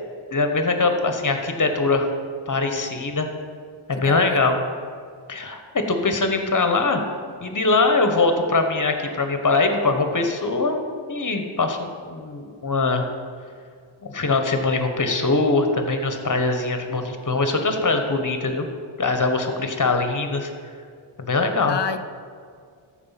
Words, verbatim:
Também aquela assim, arquitetura parecida. É bem legal. Aí tô pensando em ir pra lá. E de lá eu volto pra minha, aqui pra minha Paraíba, pra João Pessoa. E passo uma, um final de semana em João Pessoa. Também nas praiazinhas de Montes de João Pessoa. Tem umas praias bonitas, viu? As águas são cristalinas. É bem legal. Ai,